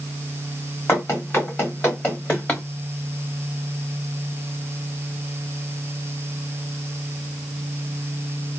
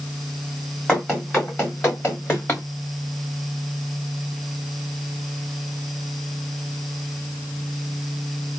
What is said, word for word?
(no speech)